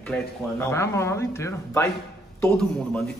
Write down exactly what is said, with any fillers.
Atlético, não. Vai a mala inteira. Vai todo mundo, mano.